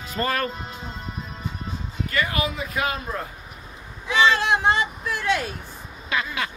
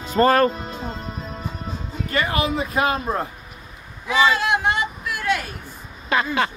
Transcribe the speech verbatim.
Smile. Get on the camera. Right. Out of my booties.